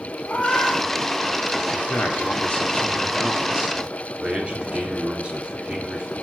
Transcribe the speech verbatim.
Can I accomplish something? The ancient game runs with fingers.